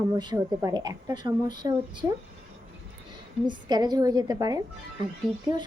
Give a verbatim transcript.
সমস্যা হতে পারে। একটা সমস্যা হচ্ছে মিসক্যারেজ হয়ে যেতে পারে, আর দ্বিতীয়